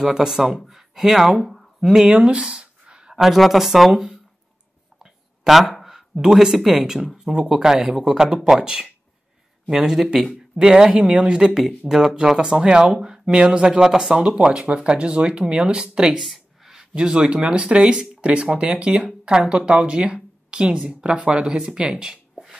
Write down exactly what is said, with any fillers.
dilatação real menos a dilatação, tá, do recipiente. Não vou colocar R, vou colocar do pote. Menos dp. dr menos dp. Dilatação real menos a dilatação do pote, que vai ficar dezoito menos três. dezoito menos três, três contém aqui, cai um total de quinze para fora do recipiente.